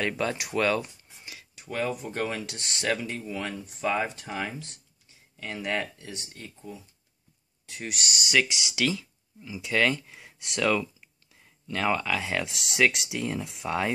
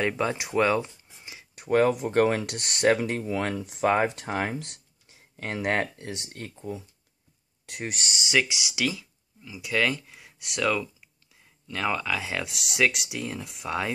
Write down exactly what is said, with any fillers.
by twelve. twelve will go into seventy-one five times, and that is equal to sixty. Okay, so now I have sixty and a five.